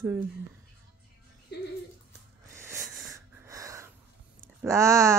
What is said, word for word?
Hmm. Fly.